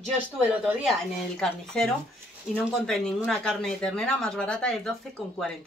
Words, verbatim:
Yo estuve el otro día en el carnicero y no encontré ninguna carne de ternera más barata de doce con cuarenta.